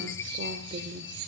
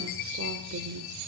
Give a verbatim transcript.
Scorpion